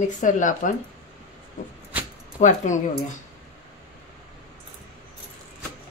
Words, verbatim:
मिक्सरला आपण वाटून घेऊया।